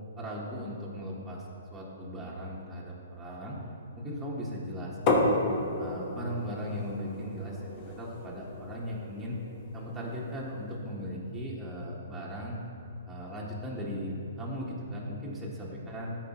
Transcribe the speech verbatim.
ragu untuk melepas suatu barang terhadap orang, mungkin kamu bisa jelaskan uh, barang-barang yang memiliki nilai sentimental kepada orang yang ingin kamu targetkan untuk memiliki uh, barang uh, lanjutan dari kamu gitu kan. Mungkin bisa disampaikan